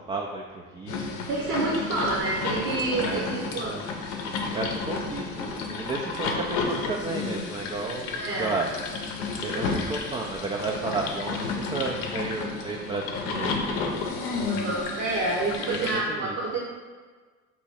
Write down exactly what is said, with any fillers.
fala pra ir pro Rio. Tem que ser muito fã, né? Tem que ter muito plano. Eu acho que conquista. De vez em quando eu conquista também mesmo, é igual, sei lá. Eu não sou fã, mas a galera fala bom, nunca meio meio brasileiro. É, aí depois já aconteceu.